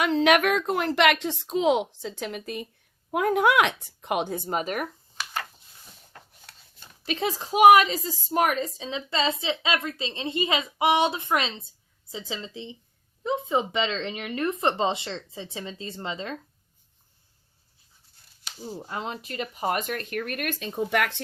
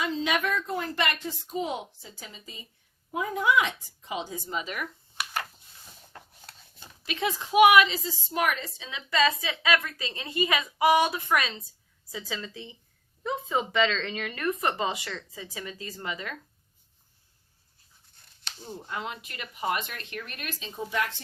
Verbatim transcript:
I'm never going back to school, said Timothy. Why not? Called his mother. Because Claude is the smartest and the best at everything, and he has all the friends, said Timothy. You'll feel better in your new football shirt, said Timothy's mother. Ooh, I want you to pause right here, readers, and go back to